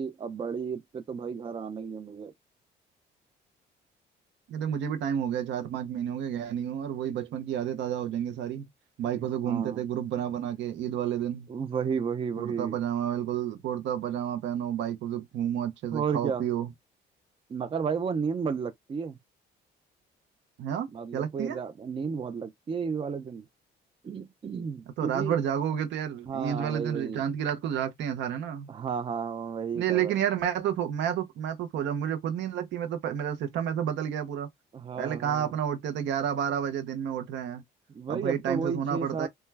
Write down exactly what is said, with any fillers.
अब बड़ी ईद पे तो भाई घर आना ही है मुझे। कहते मुझे भी टाइम हो गया, चार पांच महीने हो गए गया नहीं हूँ, और वही बचपन की यादें ताजा हो जाएंगी सारी। बाइकों से घूमते थे हाँ, ग्रुप बना बना के ईद वाले दिन। वही वही वही। कुर्ता पजामा, बिल्कुल कुर्ता पजामा पहनो, बाइकों से घूमो, अच्छे से और खाओ क्या। पियो। मगर भाई वो नींद बड़ी लगती है। हाँ, क्या मतलब लगती कोई है? रा- नींद बहुत लगती है ईद वाले दिन। तो रात क्योंकि भर जागोगे तो यार, ईद हाँ वाले वही दिन वही। चांद की रात को जागते हैं सारे ना। हाँ हाँ, वही नहीं सब। लेकिन यार, मैं तो सो, मैं तो मैं तो सो जाऊं, मुझे खुद नींद लगती, मैं तो प- मेरा सिस्टम ऐसा बदल गया पूरा। हाँ पहले कहाँ हाँ, अपना उठते थे ग्यारह बारह बजे दिन में उठ रहे हैं। अब वही भाई अब तो टाइम से वही सोना छः पड़ता सात है।